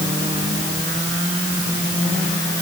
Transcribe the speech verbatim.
(no speech)